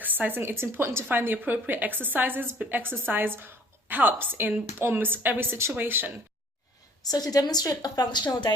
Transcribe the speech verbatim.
Exercising, it's important to find the appropriate exercises, but exercise helps in almost every situation. So to demonstrate a functional diet